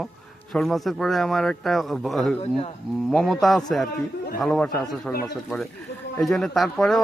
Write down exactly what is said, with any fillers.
শোল মাছের পরে আমার একটা মমতা আছে আর কি, ভালোবাসা আছে শোল মাছের পরে, এই জন্য তারপরেও